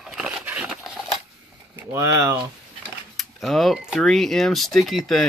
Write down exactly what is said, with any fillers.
Wow. Oh, three M sticky thing.